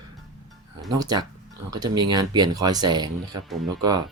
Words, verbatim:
นอกจากก็จะมีงานเปลี่ยนคอยแสงนะครับผมแล้วก็